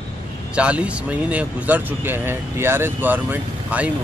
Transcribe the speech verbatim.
चालीस महीने गुजर चुके हैं, टीआरएस गवर्नमेंट हाई